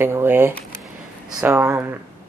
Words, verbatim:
away. So um